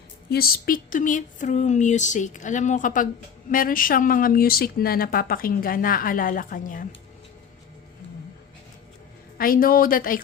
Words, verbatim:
You speak to me through music. Alam mo, kapag meron siyang mga music na napapakinggan, naaalala ka niya. I know that I